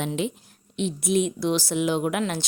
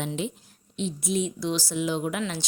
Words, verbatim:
అండి. ఇడ్లీ దోశల్లో కూడా నంచు